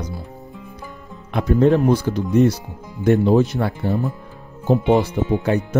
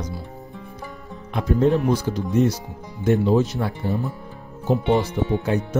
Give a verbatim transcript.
A primeira música do disco, De Noite na Cama, composta por Caetano